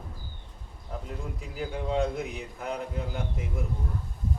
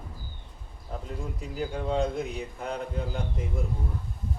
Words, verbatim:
आपले दोन तीन लेकर बाळा घरी आहेत, खायला प्यायला लागतंय भरपूर.